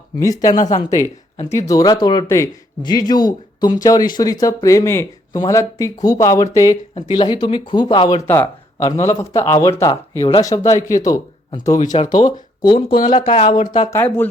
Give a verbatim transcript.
मीच त्यांना सांगते आणि ती जोरात ओरडते, जीजू तुमच्यावर ईश्वरीचं प्रेम आहे, तुम्हाला ती खूप आवडते आणि तिलाही तुम्ही खूप आवडता. अर्णवला फक्त आवडता एवढा शब्द ऐकू येतो आणि तो विचारतो, कोण कोणाला काय आवडता काय बोल